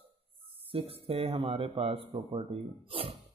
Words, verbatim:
sixth है हमारे पास property